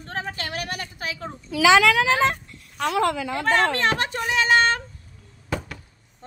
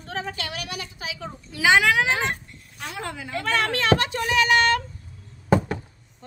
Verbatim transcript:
বন্ধুরা আমরা ক্যামেরাম্যান একটা ট্রাই করব। না না না না আমার হবে না, আমি আবার চলে এলাম।